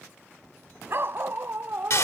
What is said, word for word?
(no speech)